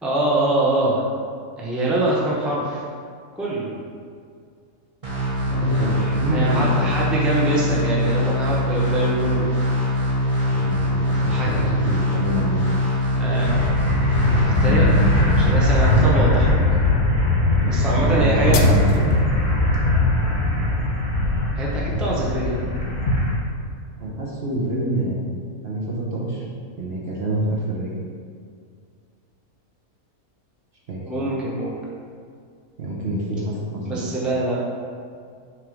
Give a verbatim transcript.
آه، آه، آه، هي لونها كام حرف؟ كله. يعني حتى حد كان بيسأل يعني لما حرف يبقى كله حاجة. آه، تقريبا عشان بس أنا هحاول أوضح لك. بس عامة هي حاجة هي أنت أكيد طلعت ذكرية. انا حاسه فيلم حاجه فتى الطائش، لان هي كانت لعبه متفرجه. مش فاكر. ممكن ممكن يعني ممكن الفيل حسن حسني. بس لا لا